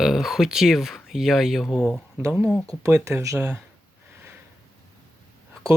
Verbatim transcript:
Хотів я його давно купити вже.